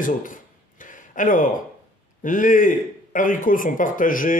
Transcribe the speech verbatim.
les autres. Alors, les haricots sont partagés